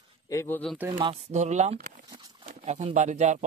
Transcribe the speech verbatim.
এই পর্যন্তই মাছ ধরলাম, এখন বাড়ি যাওয়ার